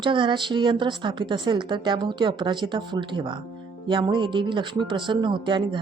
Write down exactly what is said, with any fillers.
तुमच्या घरात श्रीयंत्र स्थापित असेल तर त्याभोवती अपराजिता फूल ठेवा. यामुळे देवी लक्ष्मी प्रसन्न होते आणि